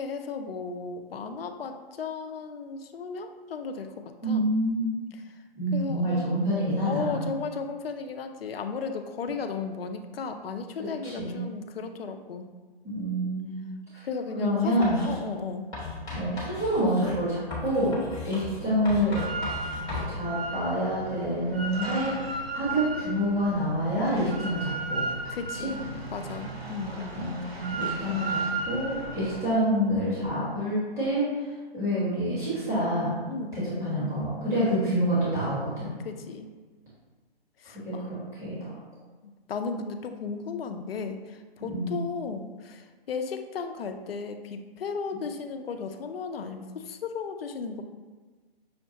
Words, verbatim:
해서 뭐 많아봤자 한 스무 명 정도 될 것 같아. 음, 음, 정말 그래서 적은 편이긴 어 하다. 정말 적은 편이긴 하지. 아무래도 거리가 너무 머니까 많이 초대하기가 좀 그치. 그렇더라고. 음, 그래서 그냥 그러면 회사 어어어 어, 순서를 먼저 그걸 잡고 일정을 잡아야 되는데 학교 규모가 나와야 일정을 잡고, 그치? 그치? 맞아. 음. 일정을 잡고 일정을 잡을 때 왜 우리 식사 음. 대접하는 거 그래야 그 규모가 또 나오거든. 그지. 그게 아, 그렇게 나오고. 나는 근데 또 궁금한 게 음. 보통 예식장 갈 때 뷔페로 드시는 걸 더 선호하나 아니면 코스로 드시는 거